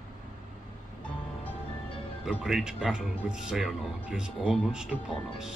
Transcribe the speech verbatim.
The great battle with Xehanort is almost upon us.